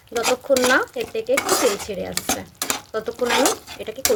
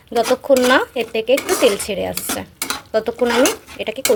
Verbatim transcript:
যতক্ষণ না এর থেকে একটু তেল ছেড়ে আসছে ততক্ষণ আমি এটাকে